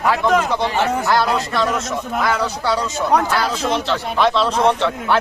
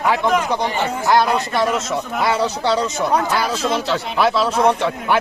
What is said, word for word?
আয় পঞ্চাশ পঞ্চাশ, আয় আঠারোশো আঠারোশো, আয় আঠারোশো আঠারোশো, আয় আঠারোশো পঞ্চাশ, আয় বারোশো পঞ্চাশ,